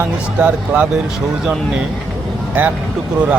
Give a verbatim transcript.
star ক্লাবের সৌজন্যে এক টুকরো